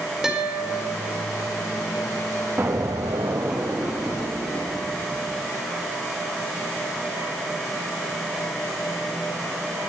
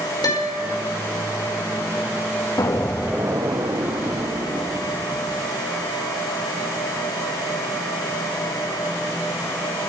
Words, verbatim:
(no speech)